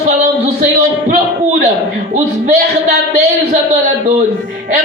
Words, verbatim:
falamos, o Senhor procura os verdadeiros adoradores. É